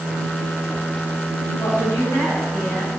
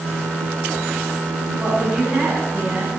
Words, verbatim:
What would you have? Yeah.